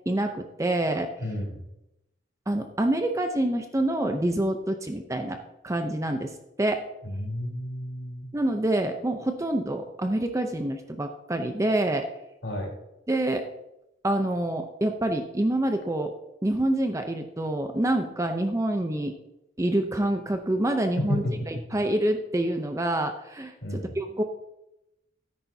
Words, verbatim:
いなくて、うん、あのアメリカ人の人のリゾート地みたいな感じなんですって。うん、なのでもうほとんどアメリカ人の人ばっかりで、はい、であのやっぱり今までこう日本人がいるとなんか日本にいる感覚、まだ日本人がいっぱいいるっていうのがちょっとよこ